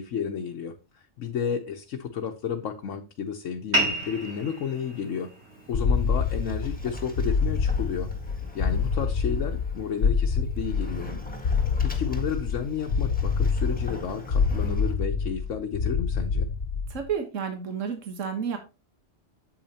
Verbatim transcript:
keyfi yerine geliyor. Bir de eski fotoğraflara bakmak ya da sevdiğim müzikleri dinlemek ona iyi geliyor. O zaman daha enerjik ve sohbet etmeye açık oluyor. Yani bu tarz şeyler morale kesinlikle iyi geliyor. Peki bunları düzenli yapmak bakım sürecini daha katlanılır ve keyifli hale getirir mi sence? Tabii, yani bunları düzenli